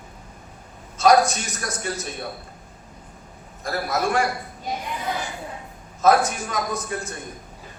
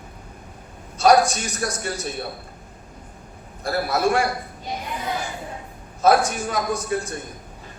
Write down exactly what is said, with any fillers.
हर चीज का स्किल चाहिए आपको, अरे मालूम है? हर चीज में आपको स्किल चाहिए।